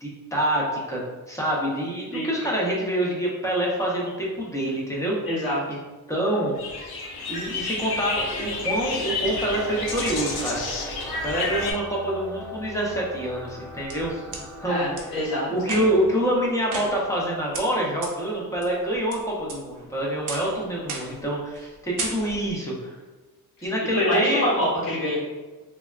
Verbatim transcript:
de tática, sabe? De, do que os caras, a gente vê hoje em dia Pelé fazendo no tempo dele, entendeu? Exato. Então, e, e sem contar o quão o Pelé foi vitorioso, cara. Pelé ganhou uma Copa do Mundo com dezessete anos, entendeu? Então, é, exato. O que o, o que o Lamine Yamal tá fazendo agora, jogando, o Pelé ganhou a Copa do Mundo. O Pelé ganhou o maior torneio do mundo. Então, tem tudo isso. E naquele mais uma Copa que ele ganhou.